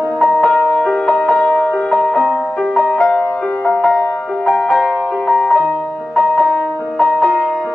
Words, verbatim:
(no speech)